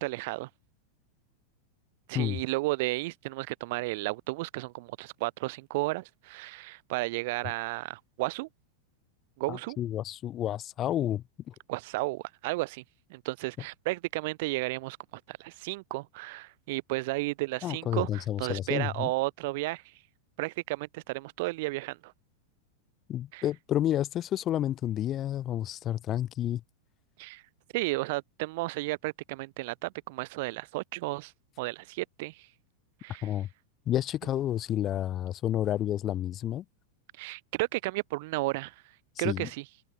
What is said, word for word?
está alejado. Sí, Mm. y luego de ahí tenemos que tomar el autobús, que son como otras cuatro o cinco horas, para llegar a Guazú, Ah, Gouzú, sí, Guasu- Guasau. Guasau, algo así. Entonces, prácticamente llegaríamos como hasta las cinco y pues de ahí de las Ah, pues cinco alcanzamos nos a las espera seis, ¿no? otro viaje. Prácticamente estaremos todo el día viajando. Pe- Pero mira, hasta eso es solamente un día, vamos a estar tranqui. Sí, o sea, tenemos que llegar prácticamente en la tarde, como esto de las ocho o de las siete. Ajá. ¿Ya has checado si la zona horaria es la misma? Creo que cambia por una hora. Creo que Sí. sí.